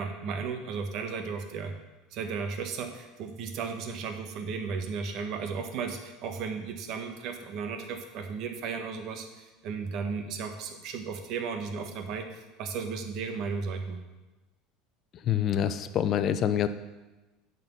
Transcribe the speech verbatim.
Meinung, also auf deiner Seite, auf der Seite deiner Schwester, wo, wie ist da so ein bisschen der Standpunkt von denen, weil die sind ja scheinbar, also oftmals, auch wenn ihr zusammentrefft, aufeinandertrefft, bei Familienfeiern oder sowas, ähm, dann ist ja auch das bestimmt oft Thema und die sind oft dabei, was da so ein bisschen deren Meinung sein kann. Mhm, ja, das ist bei meinen Eltern ja